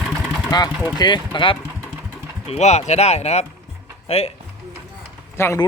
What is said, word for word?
อ่ะโอเคนะครับถือว่าใช้ได้นะครับเฮ้ยช่างดู